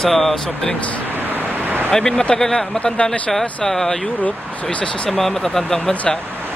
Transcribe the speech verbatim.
sa soft drinks. I mean, matagal na, matanda na siya sa Europe. So isa siya sa mga matatandang bansa.